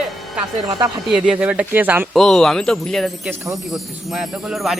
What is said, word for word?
কাছের মাথা ফাটিয়ে দিয়েছে একটা কেস। ও আমি তো ভুলে গেছি কেস খাবো কি করতে, সময় এত করলো বাড়ি